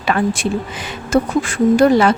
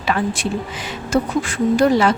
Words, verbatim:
টানছিল, তো খুব সুন্দর লাগ